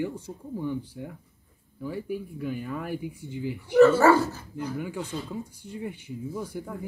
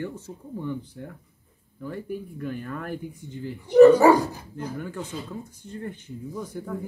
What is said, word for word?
Eu sou comando, certo? Então ele tem que ganhar, ele tem que se divertir. Lembrando que é o seu cão que tá se divertindo. E você tá vendo.